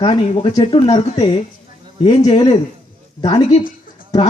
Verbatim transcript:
కానీ ఒక చెట్టు నరికితే ఏం చేయలేదు, దానికి